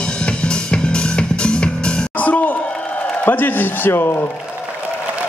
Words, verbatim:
박수로 맞이해 주십시오.